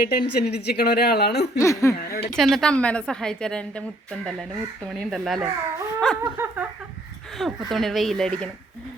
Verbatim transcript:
Tension ഇരിച്ചിക്കണ ഒരാളാണ്. ചെന്നിട്ട് അമ്മേനെ സഹായിച്ചാൽ എൻ്റെ മുത്തുണ്ടല്ലോ, എൻ്റെ മുത്തുമണി ഉണ്ടല്ലോ അല്ലേ, മുത്തുമണി വെയിലടിക്കണം.